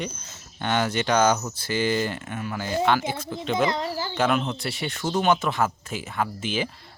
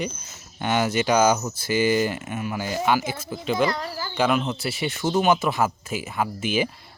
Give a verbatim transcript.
যেটা হচ্ছে মানে আনএক্সপেক্টেবল। কারণ হচ্ছে সে শুধুমাত্র হাত থেকে হাত দিয়ে